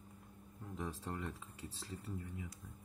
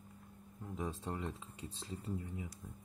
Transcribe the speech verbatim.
Ну да, оставляет какие-то следы невнятные.